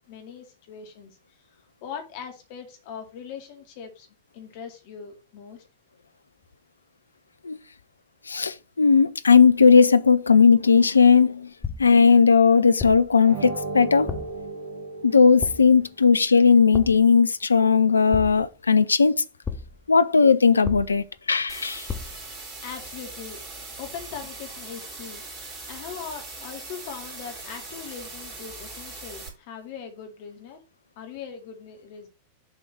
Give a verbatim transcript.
many situations. What aspects of relationships interest you most? Mm, I'm curious about communication and uh, resolve conflicts better. Those seem crucial in maintaining strong uh, connections. What do you think about it? Absolutely. Open communication is key. I have al- also found that active listening is essential. Have you a good listener? Are you a good li- lis-